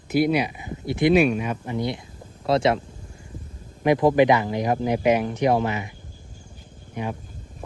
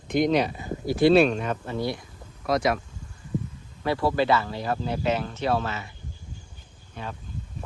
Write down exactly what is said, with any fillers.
ที่เนี่ยอีกที่หนึ่งนะครับอันนี้ก็จะไม่พบใบด่างเลยครับในแปลงที่เอามานะครับ